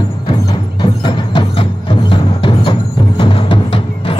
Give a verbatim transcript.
(no speech)